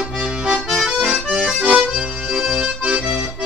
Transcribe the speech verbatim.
(no speech)